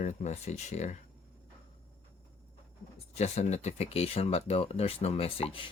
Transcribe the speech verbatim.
message here. It's just a notification, but though there's no message.